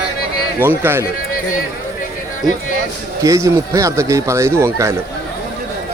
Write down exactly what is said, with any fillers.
వంకాయలు కేజీ ముప్పై అర్ధ కేజీ పదహైదు వంకాయలు.